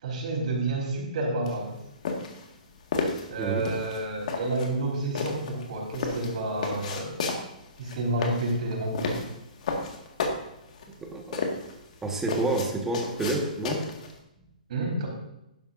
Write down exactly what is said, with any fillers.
Ta chaise devient super bavarde. Euh, elle a une obsession pour quoi? Qu'est-ce qu'elle va, qu'est-ce qu'elle va répéter en gros? Assieds-toi, assieds-toi, peut-être, non? Hum,